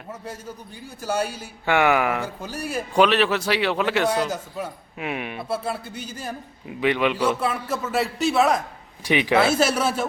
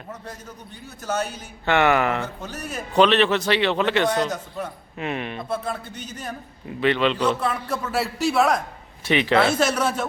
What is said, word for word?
ਹੁਣ ਫੇਰ ਜਦੋਂ ਤੂੰ ਵੀਡੀਓ ਚਲਾ ਹੀ ਲਈ ਹਾਂ ਖੁੱਲ ਜੀਏ ਖੁੱਲ ਜੇ ਖੁਦ ਸਹੀ ਖੁੱਲ ਕੇ ਦੱਸੋ ਦੱਸ ਭਲਾ ਹੂੰ ਆਪਾਂ ਕਣਕ ਬੀਜਦੇ ਆ ਨਾ ਬਿਲਕੁਲ ਕਣਕ ਪ੍ਰੋਡਕਟ ਹੀ ਵਾਲਾ ਠੀਕ ਹੈ ਤਾਂ ਹੀ ਸੈਲਰਾਂ ਚ